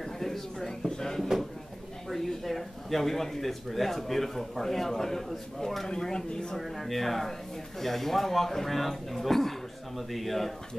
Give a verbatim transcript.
Were you there? Yeah, we went to Pittsburgh. That's a beautiful park yeah, as well. Yeah, but it was pouring rain. We were in our yeah. car. Yeah, you want to walk around and go see where some of the uh, you